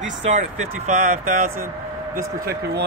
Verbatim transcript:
These start at fifty-five thousand. This particular one